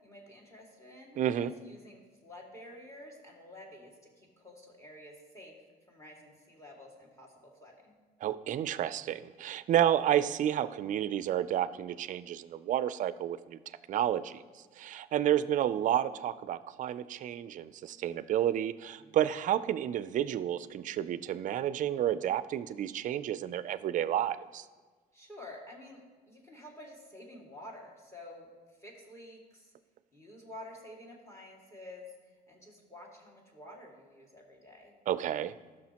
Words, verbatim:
you might be interested in is Hmm. using flood barriers and levees to keep coastal areas safe from rising sea levels and possible flooding. Oh, interesting. Now, I see how communities are adapting to changes in the water cycle with new technologies. And there's been a lot of talk about climate change and sustainability, but how can individuals contribute to managing or adapting to these changes in their everyday lives? Sure. I mean, you can help by just saving water. So fix leaks, use water saving appliances, and just watch how much water you use every day. Okay.